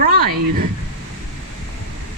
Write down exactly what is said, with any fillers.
Drive.